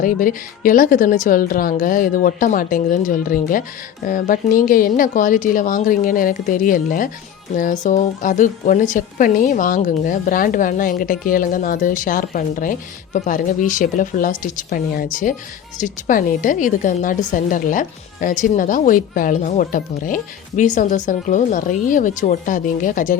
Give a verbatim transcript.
நிறைய பேர் இலகுதுன்னு சொல்கிறாங்க, இது ஒட்ட மாட்டேங்குதுன்னு சொல்கிறீங்க. பட் நீங்கள் என்ன குவாலிட்டியில் வாங்குறீங்கன்னு எனக்கு தெரியல. ஸோ அது ஒன்று செக் பண்ணி வாங்குங்க. பிராண்ட் வேணால் என்கிட்ட கேளுங்க, நான் அது ஷேர் பண்ணுறேன். இப்போ பாருங்கள், வி ஷேப்பில் ஃபுல்லாக ஸ்டிச் பண்ணியாச்சு. ஸ்டிச் பண்ணிவிட்டு இதுக்கு நடு சென்டரில் சின்னதாக ஒயிட் பேடு தான் ஒட்ட போகிறேன். வி சந்தோஷன் க்ளூ நிறைய வச்சு ஒட்டாதீங்க, கஜ